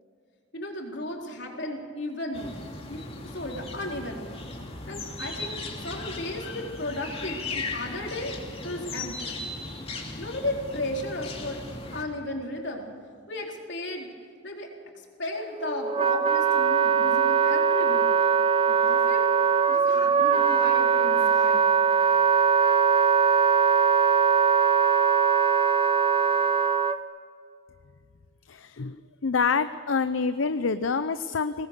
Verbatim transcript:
You know, the growths happen even, so the uneven. And I think some days feel productive, other days feels empty. No, they pressure us for uneven rhythm. We expect, like we expect the progress to look visible everywhere, but often it is happening quietly inside. That uneven rhythm is something